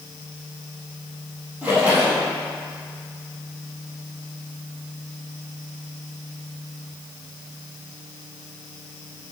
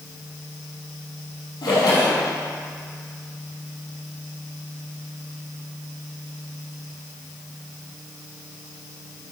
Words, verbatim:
(no speech)